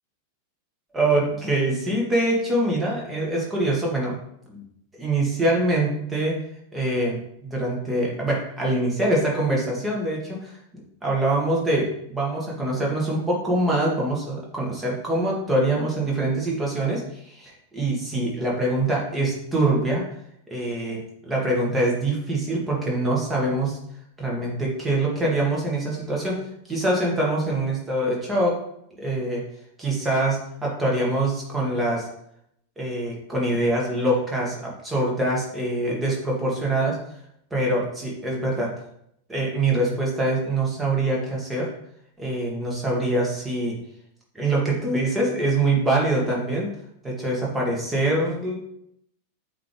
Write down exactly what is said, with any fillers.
Okey, sí, de hecho, mira, e es curioso, bueno, inicialmente, eh, durante bueno, al iniciar esta conversación, de hecho, hablábamos de vamos a conocernos un poco más, vamos a conocer cómo actuaríamos en diferentes situaciones. Y si la pregunta es turbia, eh, la pregunta es difícil porque no sabemos realmente qué es lo que haríamos en esa situación. Quizás entramos en un estado de shock, eh, quizás actuaríamos con las eh, con ideas locas, absurdas, eh, desproporcionadas, pero sí, es verdad. Eh, mi respuesta es no sabría qué hacer, eh, no sabría si lo que tú dices es muy válido también. De hecho, desaparecer